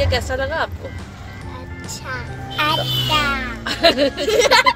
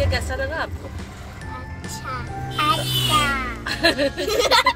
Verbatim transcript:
कैसा लगा आपको? अच्छा अच्छा